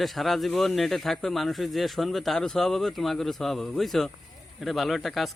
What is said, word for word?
সারা জীবন নেটে থাকবে, মানুষের যে শুনবে তারও স্বভাব হবে, তোমাকেও স্বভাব হবে, বুঝছো? এটা ভালো একটা কাজ